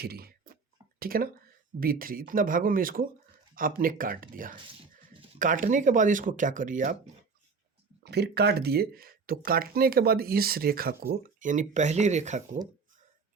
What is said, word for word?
Three, ठीक है ना, बी थ्री, इतना भागों में इसको आपने काट दिया। काटने के बाद इसको क्या करिए आप, फिर काट दिए तो काटने के बाद इस रेखा को यानी पहली रेखा को